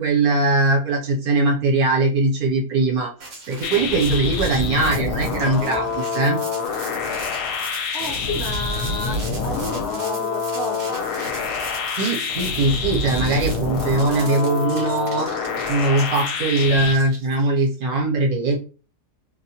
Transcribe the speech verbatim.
quel, quell'accezione materiale che dicevi prima, perché quelli che li dovevi guadagnare, non è che erano gratis, eh? Eh sì, ma sì, sì, sì, sì, cioè magari appunto io ne avevo uno, avevo fatto il, chiamiamoli, si chiamavano brevetti,